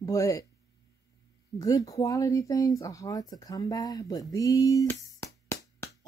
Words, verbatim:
But good quality things are hard to come by. But these